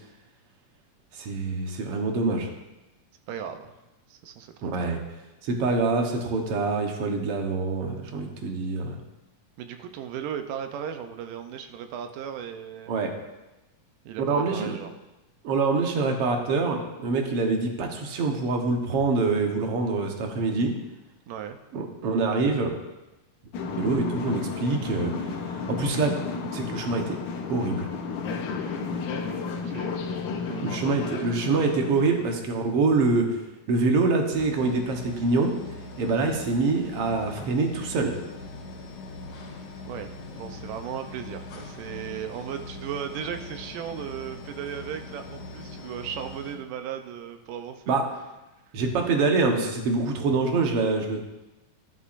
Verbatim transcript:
C'est c'est vraiment dommage. C'est pas grave. C'est censé trop Ouais, tard. c'est pas grave, c'est trop tard, il faut aller de l'avant, euh, j'ai envie de te dire. Mais du coup, ton vélo est pas réparé, genre vous l'avez emmené chez le réparateur et Ouais. il a On l'a pas emmené chez, réparé, genre. on l'a emmené chez le réparateur. Le mec, il avait dit, pas de souci, on pourra vous le prendre et vous le rendre euh, cet après-midi. Ouais. On, on arrive, le vélo et tout, on explique. euh. En plus, là, c'est que le chemin était horrible. Le chemin était, le chemin était horrible parce qu'en gros, le, le vélo, là, tu sais, quand il déplace les pignons, et ben là, il s'est mis à freiner tout seul. Ouais. Bon, c'est vraiment un plaisir, quoi. C'est en mode, tu dois déjà que c'est chiant de pédaler avec, là en plus tu dois charbonner de malade euh, pour avancer. Bah, j'ai pas pédalé, hein, parce que c'était beaucoup trop dangereux. Je l'ai- je le-